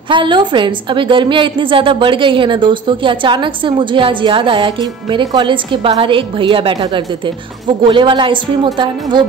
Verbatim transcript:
Hello friends, अभी गर्मियाँ इतनी ज़्यादा बढ़ गई है ना दोस्तों कि अचानक से मुझे आज याद आया कि मेरे कॉलेज के बाहर एक भैया बैठा करते थे। वो गोले वाला आइसक्रीम होता है ना, वो